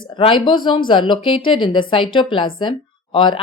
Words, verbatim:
Ribosomes are located in the cytoplasm or